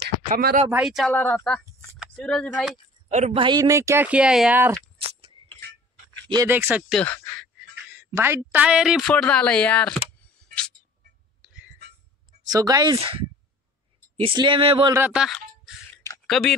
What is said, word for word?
हमारा भाई चला रहा था सूरज भाई, और भाई ने क्या किया यार, ये देख सकते हो भाई टायर ही फोड़ डाला यार। सो गाइज इसलिए मैं बोल रहा था कभी